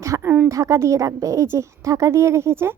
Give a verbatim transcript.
ঢাকা দিয়ে রাখবে। এই যে ঢাকা দিয়ে রেখেছে।